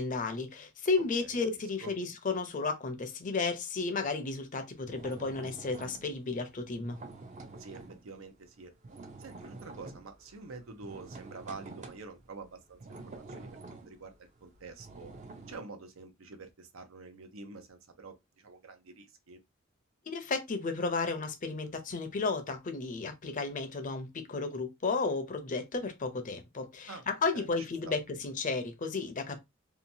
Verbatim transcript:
aziendali. Se invece si Capisco. riferiscono solo a contesti diversi, magari i risultati potrebbero poi non essere trasferibili al tuo team. Sì, effettivamente sì. Senti un'altra cosa, ma se un metodo sembra valido, ma io non trovo abbastanza informazioni per quanto riguarda il contesto, c'è un modo semplice per testarlo nel mio team senza però, diciamo, grandi rischi? In effetti puoi provare una sperimentazione pilota, quindi applica il metodo a un piccolo gruppo o progetto per poco tempo. Ah, Raccogli ok, poi ci sta. feedback sinceri, così da capire